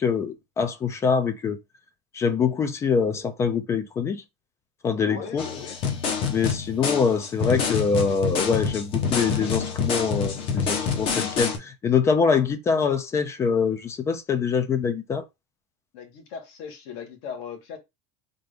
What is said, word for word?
que a son charme et que j'aime beaucoup aussi, heu, certains groupes électroniques, enfin d'électro. Mais sinon, heu, c'est vrai que, heu, ouais, j'aime beaucoup les les instruments, heu, les instruments tels quels et notamment la guitare, heu, sèche, heu, je sais pas si tu as déjà joué de la guitare? La guitare sèche, c'est la guitare, heu, cla